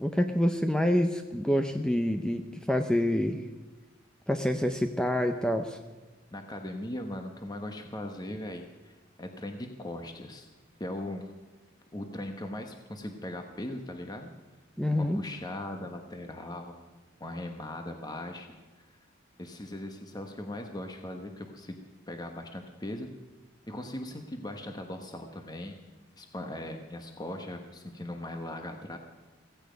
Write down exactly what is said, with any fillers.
O que é que você mais gosta de, de, de fazer para se exercitar e tal? Na academia, mano, o que eu mais gosto de fazer, velho, é treino de costas. Que é o, o treino que eu mais consigo pegar peso, tá ligado? Uma Uhum. puxada lateral, uma remada baixa. Esses exercícios são os que eu mais gosto de fazer, porque eu consigo pegar bastante peso e consigo sentir bastante a dorsal também, expa- é, minhas costas, sentindo mais larga atrás.